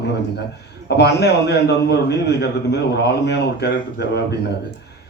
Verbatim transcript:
வச்சுட்டேன். அப்போ அண்ணன் வந்து என்கிட்ட வந்து ஒரு நீதிபதி கேரக்டருக்கு மீது ஒரு ஆளுமையான ஒரு கேரக்டர் தேவை அப்படின்னாரு.